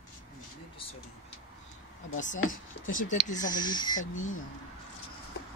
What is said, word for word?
Le soleil. Ah bah ça, t'achètes peut-être les envoyer de famille. Hein.